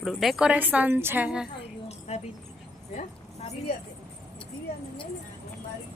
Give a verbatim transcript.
આપણું ડેકોરેશન છે.